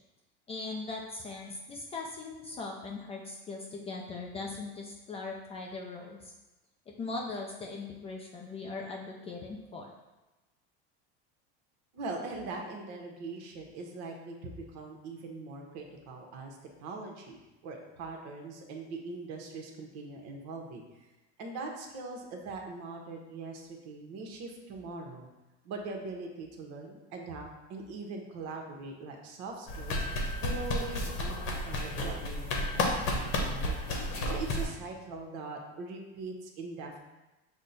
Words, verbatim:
In that sense, discussing soft and hard skills together doesn't just clarify the roles, it models the integration we are advocating for. Well, and that interrogation is likely to become even more critical as technology, work patterns, and the industries continue evolving. And that skills that mattered yesterday may shift tomorrow, but the ability to learn, adapt, and even collaborate like soft skills will always amplify what we need. So it's a cycle that repeats indefinitely